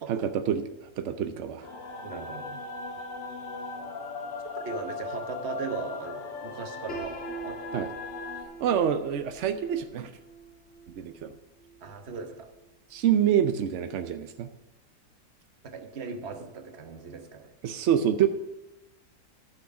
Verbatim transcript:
博多鳥博多鳥川。なるほど。その時は別に博多ではあの昔からあった。はい。ああ最近でしょうね。出てきたの。ああそういうことですか。新名物みたいな感じじゃないですか。なんかいきなりバズったって感じですかね。そうそう。で